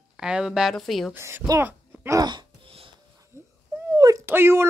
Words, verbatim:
I have a battlefield. Oh, oh. What are you